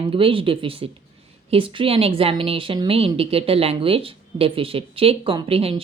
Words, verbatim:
language deficit. History and examination may indicate a language deficit. Check comprehension